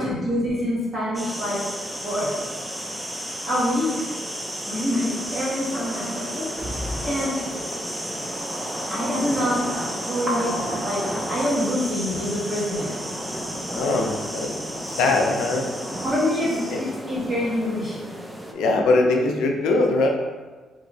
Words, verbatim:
do this in Spanish like for a week with my parents sometimes. And I am not fully, like, I am losing to the president. Oh, sad, huh? For me, it's, it's easier in English. Yeah, but in English you're good, right?